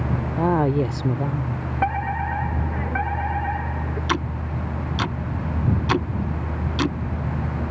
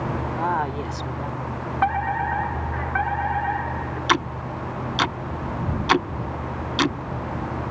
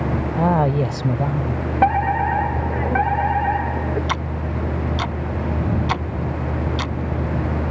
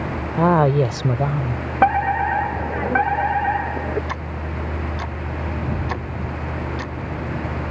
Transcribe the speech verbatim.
Ah, yes, madam.